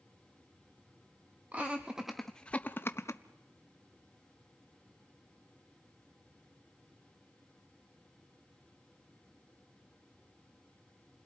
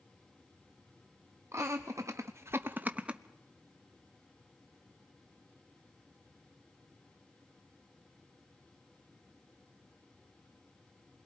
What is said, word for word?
(no speech)